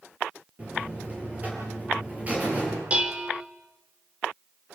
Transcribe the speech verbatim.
(no speech)